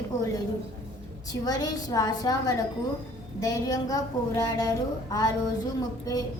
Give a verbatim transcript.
పోలేదు. చివరి శ్వాస వరకు ధైర్యంగా పోరాడారు. ఆ రోజు ముప్పై